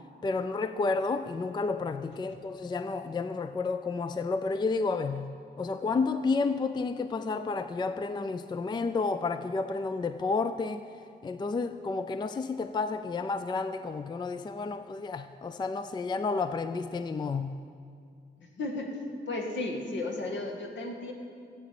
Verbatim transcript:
pero no recuerdo y nunca lo practiqué, entonces ya no, ya no recuerdo cómo hacerlo, pero yo digo, a ver, o sea, ¿cuánto tiempo tiene que pasar para que yo aprenda un instrumento o para que yo aprenda un deporte? Entonces, como que no sé si te pasa que ya más grande, como que uno dice, bueno, pues ya, o sea, no sé, ya no lo aprendiste ni modo. Pues sí, sí, o sea, yo, yo te entiendo.